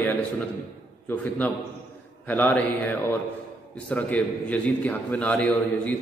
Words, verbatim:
अहले सुन्नत भी जो फितना फैला रही है और इस तरह के यजीद के हक में नारे और यजीद